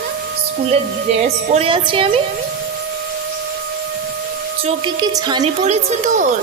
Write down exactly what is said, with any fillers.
স্কুলের ড্রেস পরে আছি আমি, চোখে কি ছানি পড়েছে তোর?